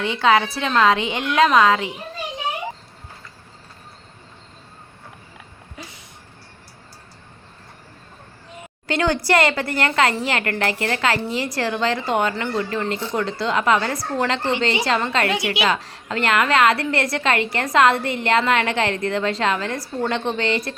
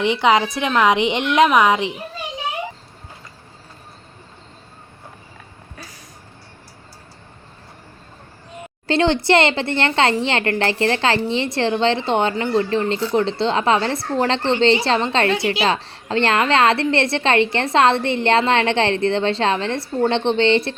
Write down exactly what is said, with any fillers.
ഈ കരച്ചിൽ മാറി, എല്ലാം മാറി. പിന്നെ ഉച്ചയായപ്പോഴത്തേക്ക് ഞാൻ കഞ്ഞിയായിട്ടുണ്ടാക്കിയത്. കഞ്ഞിയും ചെറുപയർ തോരനും കൂട്ടി ഉണ്ണിക്ക് കൊടുത്തു. അപ്പോൾ അവന് സ്പൂണൊക്കെ ഉപയോഗിച്ച് അവൻ കഴിച്ചിട്ടാ. അപ്പോൾ ഞാൻ ആദ്യം വിചാരിച്ച് കഴിക്കാൻ സാധ്യതയില്ല എന്നാണ് കരുതിയത്. പക്ഷെ അവന് സ്പൂണൊക്കെ ഉപയോഗിച്ച്